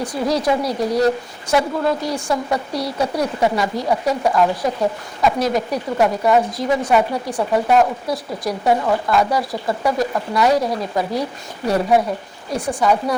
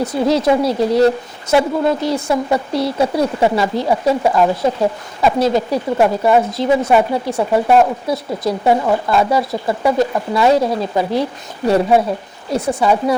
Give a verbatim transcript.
सीढ़ी चढ़ने के लिए सद्गुणों की संपत्ति एकत्रित करना भी अत्यंत आवश्यक है। अपने व्यक्तित्व का विकास, जीवन साधना की सफलता, उत्कृष्ट चिंतन और आदर्श कर्तव्य अपनाए रहने पर ही निर्भर है। इस साधना